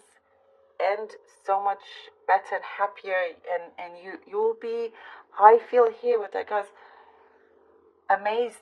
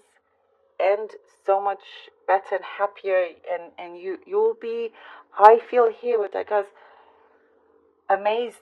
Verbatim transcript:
end so much better and happier, and, and you, you'll be, I feel here with that, guys, amazed